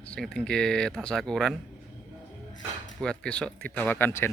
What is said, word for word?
sing tinggi tasakuran buat besok dibawakan Jen.